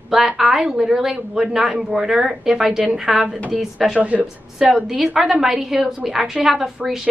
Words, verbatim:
but I literally would not embroider if I didn't have these special hoops. So these are the Mighty hoops. We actually have a free ship